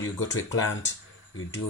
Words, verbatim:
You go to a client, you do